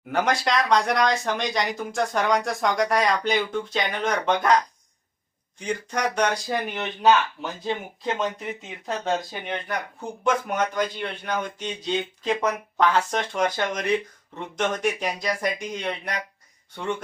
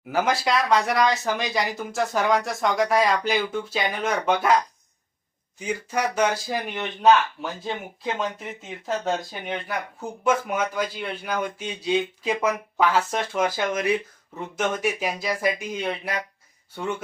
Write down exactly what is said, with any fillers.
नमस्कार, माझं नाव आहे समेज आणि तुमचं सर्वांचं स्वागत आहे आपल्या युट्यूब चॅनलवर। बघा, तीर्थदर्शन योजना म्हणजे मुख्यमंत्री तीर्थदर्शन योजना खूपच महत्वाची योजना होती। जे के पण पासष्ट वर्षावरील वृद्ध होते त्यांच्यासाठी ही योजना सुरू